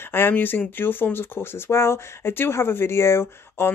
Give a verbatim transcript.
I am using dual forms of course as well. I do have a video on